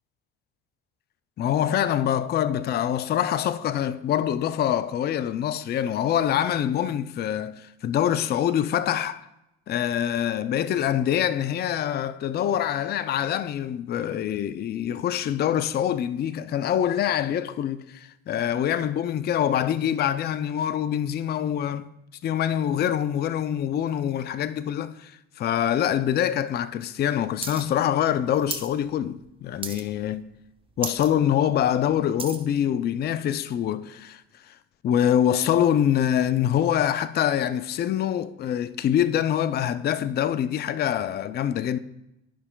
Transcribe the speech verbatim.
ما هو فعلا بقى القائد بتاعه، هو الصراحة صفقة كانت برضو إضافة قوية للنصر يعني، وهو اللي عمل البومينج في في الدوري السعودي، وفتح آه، بقية الأندية إن هي تدور على لاعب عالمي ب- يخش الدوري السعودي. دي ك- كان أول لاعب يدخل آه، ويعمل بومينج كده، وبعديه جه بعدها نيمار وبنزيما وسيديو ماني وغيرهم وغيرهم وبونو والحاجات دي كلها. فلا البداية كانت مع كريستيانو، وكريستيانو الصراحة غير الدوري السعودي كله يعني، وصلوا ان هو بقى دوري اوروبي وبينافس و... ووصلوا ان ان هو حتى يعني في سنه آه، الكبير ده ان هو يبقى هداف الدوري، دي حاجة جامدة جدا.